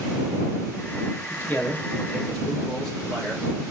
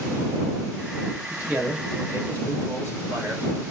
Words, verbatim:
Put together, take those new clothes and butter.